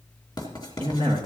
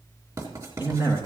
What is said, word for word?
In America,